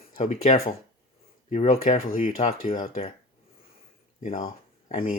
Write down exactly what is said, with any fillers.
So be careful. Be real careful who you talk to out there. You know, I mean,